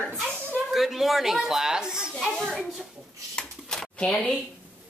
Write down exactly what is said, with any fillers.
Good morning, class. Candy?